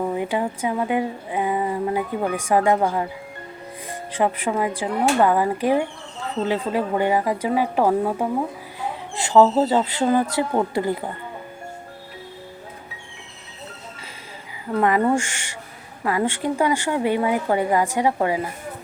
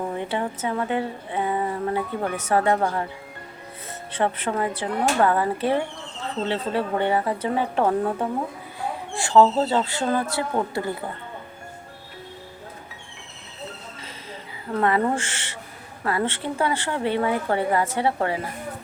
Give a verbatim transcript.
এটা হচ্ছে আমাদের মানে কি বলে সদাবাহার, সব সময়ের জন্য বাগানকে ফুলে ফুলে ভরে রাখার জন্য একটা অন্যতম সহজ অপশন হচ্ছে পর্তুলিকা। মানুষ মানুষ কিন্তু অনেক সময় বেইমানি করে, গাছেরা করে না।